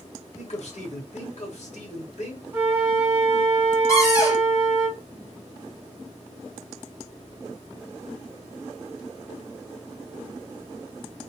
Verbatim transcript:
Think of Stephen, think of Stephen, think.